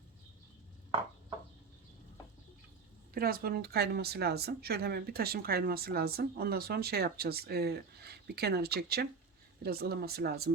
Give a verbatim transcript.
Biraz bunun kaynaması lazım. Şöyle hemen bir taşım kaynaması lazım. Ondan sonra şey yapacağız. E, bir kenara çekeceğim. Biraz ılıması lazım.